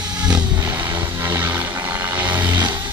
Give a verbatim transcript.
(no speech)